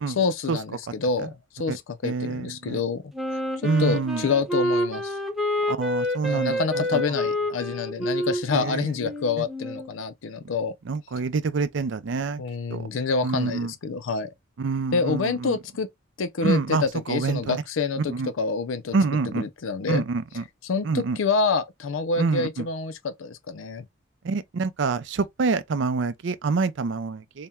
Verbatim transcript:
うん、ソースなんでソースかすけど、かけて、ソースかけてるんですけど、ちうょっとん。違うと思います。ああ、そうな、なんだ。なかなか食べない味なんで、何かしらアレンジが加わってるのかなっていうのと、なんか入れてくれてんだね、うーん、きっと。全然わうかんないですん。けど、はい。うんで、お弁うんうん。当を作ってくれうん、あ、そっか、てた時、そのお弁当ね。学生の時とうんうん。かはお弁当うん作ってくれうんうん。てたんで、うんうんうん。そんうんうん。時は卵焼きがうんうん。一番美味しかったですかね。え、なんかしょっぱい卵焼き、甘い卵焼き？